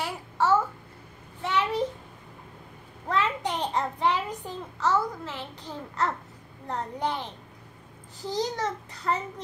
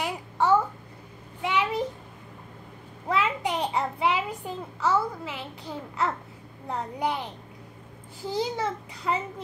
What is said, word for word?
And old, very one day a very thin old man came up the lane. He looked hungry.